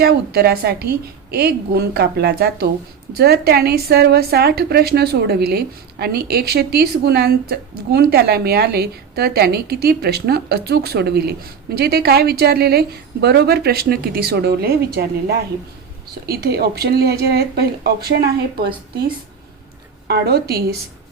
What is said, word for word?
त्या उत्तरासाठी एक गुण कापला जातो। जर त्याने सर्व साठ प्रश्न सोडविले आणि एकशे तीस गुणांचा गुण त्याला मिळाले तर त्याने किती प्रश्न अचूक सोडविले। म्हणजे ते काय विचारलेले, बरोबर प्रश्न किती सोडवले विचारलेला आहे। सो इथे ऑप्शन लिहायचे आहेत। पहिलं ऑप्शन आहे पस्तीस, अडोतीस,